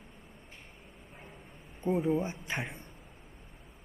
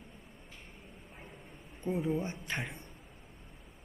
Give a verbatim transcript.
語呂はたる。